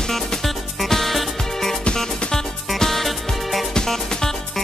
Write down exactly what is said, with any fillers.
(no speech)